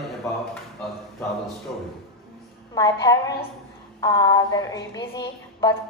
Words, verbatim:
About a travel story. My parents are very busy, but